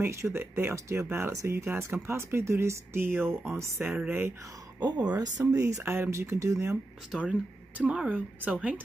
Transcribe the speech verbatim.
make sure that they are still valid so you guys can possibly do this deal on Saturday, or some of these items you can do them starting tomorrow. So hang tight.